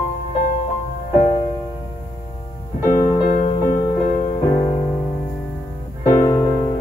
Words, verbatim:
(no speech)